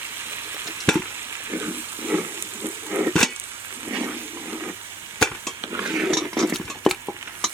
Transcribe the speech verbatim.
(no speech)